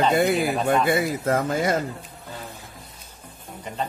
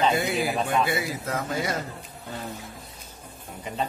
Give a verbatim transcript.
Bagay, bagay. Tama yan. Uh, ang ganda.